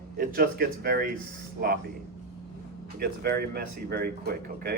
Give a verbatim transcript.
it just gets very sloppy. It gets very messy very quick, okay?